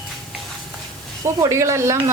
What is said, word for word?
ഇപ്പോൾ പൊടികളെല്ലാം